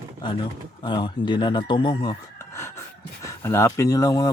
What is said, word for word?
ano, ano hindi na natumong. Oh. Hanapin nyo lang mga